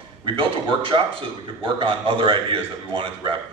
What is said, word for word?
We built a workshop so that we could work on other ideas that we wanted to wrap